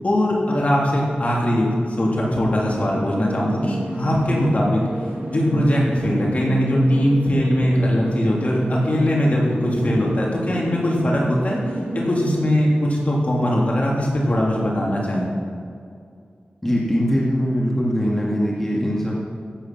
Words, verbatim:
और अगर आपसे आखिरी एक सोचा छोटा-सा सवाल पूछना चाहूँगा कि आपके मुताबिक जो एक प्रोजेक्ट फेल है, कहीं न कहीं जो टीम फेल में एक अलग चीज़ होती है और अकेले में जब कुछ फेल होता है, तो क्या इनमें कुछ फ़र्क होता है या कुछ इसमें कुछ तो कॉमन होता है? अगर आप इस पे थोड़ा कुछ बताना चाहें। जी, टीम फील्ड में बिल्कुल कहीं न कहीं देखिए इन सब